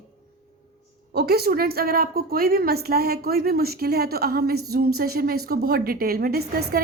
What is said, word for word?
Okay students, अगर आपको कोई भी मसला है, कोई भी मुश्किल है, तो हम इस जूम सेशन में इसको बहुत डिटेल में डिस्कस करेंगे।